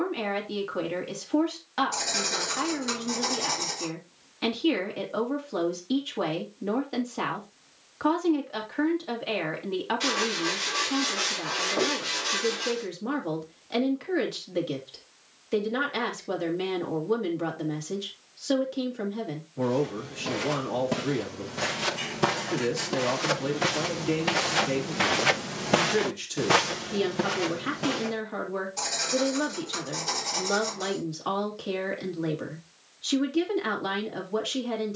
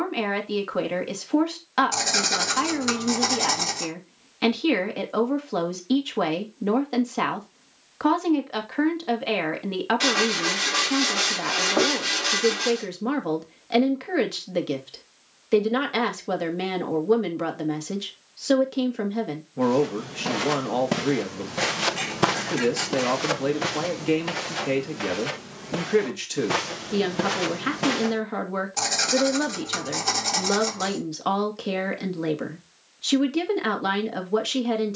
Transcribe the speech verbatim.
Warm air at the equator is forced up into the higher regions of the atmosphere, and here it overflows each way, north and south, causing a, a current of air in the upper regions counter to that of the lower. The good Quakers marveled and encouraged the gift. They did not ask whether man or woman brought the message, so it came from heaven. Moreover, she won all three of them. After this, they often played a quiet game of croquet together, and cribbage too. The young couple were happy in their hard work, for they loved each other, and love lightens all care and labor. She would give an outline of what she had intended